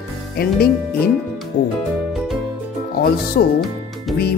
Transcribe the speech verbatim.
ending in O. Also, we